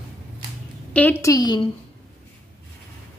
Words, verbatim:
eighteen,